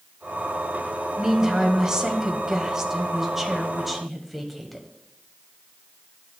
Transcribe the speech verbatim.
Meantime, I sank aghast into his chair which he had vacated.